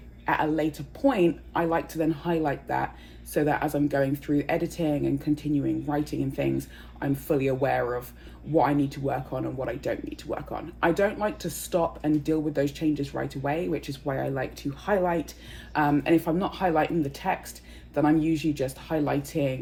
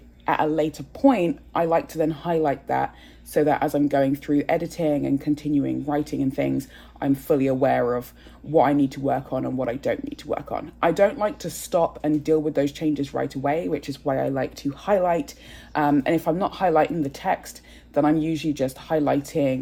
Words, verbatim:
At a later point, I like to then highlight that so that as I'm going through editing and continuing writing and things, I'm fully aware of what I need to work on and what I don't need to work on. I don't like to stop and deal with those changes right away, which is why I like to highlight. Um, and if I'm not highlighting the text, then I'm usually just highlighting